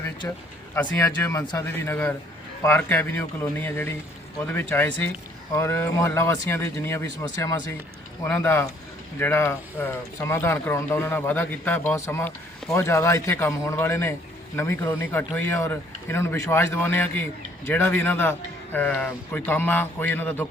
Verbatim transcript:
ਵਿੱਚ ਅਸੀਂ ਅੱਜ ਮਨਸਾ ਦੇਵੀ ਨਗਰ ਪਾਰਕ ਐਵੀਨਿਊ ਕਲੋਨੀ ਹੈ ਜਿਹੜੀ ਉਹਦੇ ਵਿੱਚ ਆਏ ਸੀ ਔਰ ਮੁਹੱਲਾ ਵਾਸੀਆਂ ਦੇ ਜਿੰਨੀਆਂ ਵੀ ਸਮੱਸਿਆਵਾਂ ਸੀ ਉਹਨਾਂ ਦਾ ਜਿਹੜਾ ਸਮਾਧਾਨ ਕਰਾਉਣ ਦਾ ਉਹਨਾਂ ਨਾਲ ਵਾਅਦਾ ਕੀਤਾ। ਬਹੁਤ ਸਮਾਂ ਬਹੁਤ ਜ਼ਿਆਦਾ ਇੱਥੇ ਕੰਮ ਹੋਣ ਵਾਲੇ ਨੇ, ਨਵੀਂ ਕਲੋਨੀ ਇਕੱਠ ਹੋਈ ਹੈ ਔਰ ਇਹਨਾਂ ਨੂੰ ਵਿਸ਼ਵਾਸ ਦਿਵਾਉਂਦੇ ਹਾਂ ਕਿ ਜਿਹੜਾ ਵੀ ਇਹਨਾਂ ਦਾ ਕੋਈ ਕੰਮ ਆ, ਕੋਈ ਇਹਨਾਂ ਦਾ ਦੁੱਖ